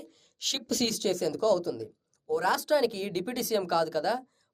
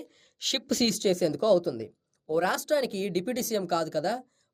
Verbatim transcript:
Ship seize చేసేందుకు అవుతుంది. ఓ రాష్ట్రానికి డిప్యూటీ సీఎం కాదు కదా,